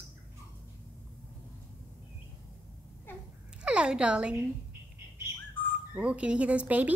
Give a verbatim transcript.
Hello, darling. Oh, can you hear those babies?